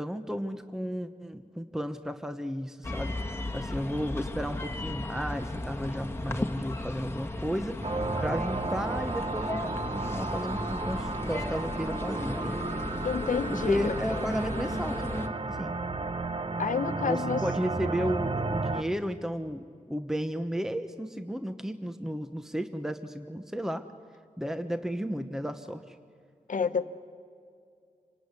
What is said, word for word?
eu não tô muito com, com planos pra fazer isso, sabe? Assim, eu vou, vou esperar um pouquinho mais, tentar arranjar mais algum jeito fazendo alguma coisa pra juntar e depois continuar fazendo o que caso eu queira fazer. Entendi. Porque é o pagamento mensal, né? Sim. Aí no caso você pode receber o, o dinheiro, então o, o bem em um mês, no segundo, no quinto, no, no, no sexto, no décimo segundo, sei lá. De, depende muito, né, da sorte. É, de...